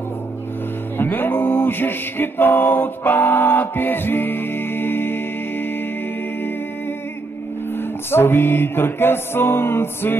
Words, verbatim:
Nemůžeš chytnout pápěří, co vítr ke slunci